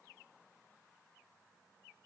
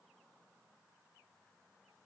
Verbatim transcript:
(no speech)